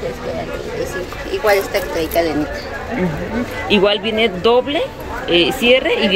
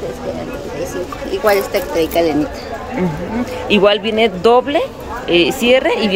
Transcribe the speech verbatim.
Igual está Itaica de Anita. Uh-huh. Igual viene doble eh, cierre y